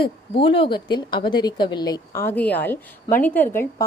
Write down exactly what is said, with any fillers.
பூலோகத்தில் அவதரிக்கவில்லை. ஆகையால் மனிதர்கள்